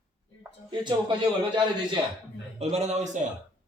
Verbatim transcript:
일 점 오까지 얼마 짜리 되지? 네. 얼마나 나와 있어요?